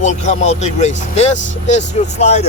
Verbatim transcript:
will come out the grace. This is your slider.